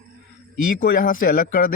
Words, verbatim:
ई को यहाँ से अलग कर दें।